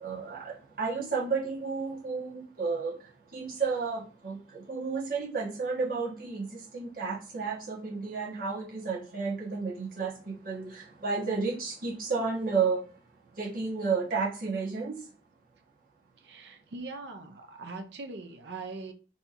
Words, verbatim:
uh, are you somebody who who uh, keeps uh, who who is very concerned about the existing tax slabs of India and how it is unfair to the middle class people, while the rich keeps on uh, getting uh, tax evasions? Yeah, actually, I